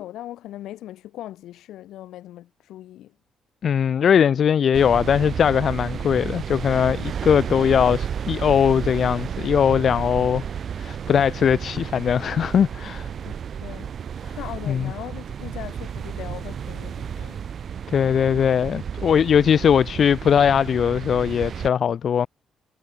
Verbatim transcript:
有，但我可能没怎么去逛集市，就没怎么注意。嗯，瑞典这边也有啊，但是价格还蛮贵的，就可能一个都要一欧这个样子，一欧两欧，不太吃得起，反正。对，那哦对，嗯，南欧的物价确实比北欧会便宜。对对对，我尤其是我去葡萄牙旅游的时候也吃了好多。